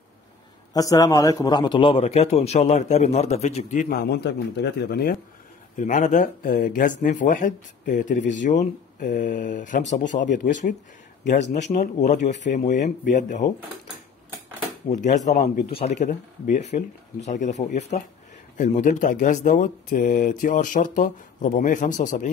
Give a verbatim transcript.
السلام عليكم ورحمة الله وبركاته. ان شاء الله هنتقابل النهارده في فيديو جديد مع منتج من المنتجات اليابانية. اللي معانا ده جهاز اتنين في واحد، تلفزيون خمسة بوصة ابيض واسود، جهاز ناشونال وراديو اف ام و ام بيد اهو. والجهاز طبعا بتدوس عليه كده بيقفل، بتدوس عليه كده فوق يفتح. الموديل بتاع الجهاز دوت تي ار شرطة أربعمية وخمسة وسبعين